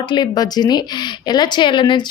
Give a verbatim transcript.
బాట్లీ బజ్జీని ఎలా చేయాలనేది